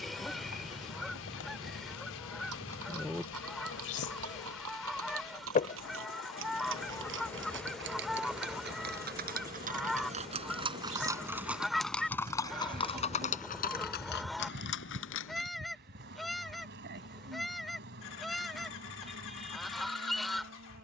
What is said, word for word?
(no speech)